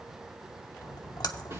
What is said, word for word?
(no speech)